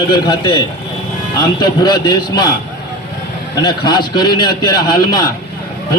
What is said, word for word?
નગર ખાતે આમ તો પૂરા દેશમાં અને ખાસ કરીને અત્યારે હાલમાં